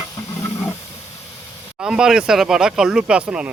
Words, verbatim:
సాంబార్కి సరిపడా కళ్ళు పేస్తున్నాను.